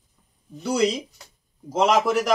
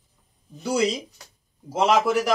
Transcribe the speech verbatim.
দুই গলা করে দাও।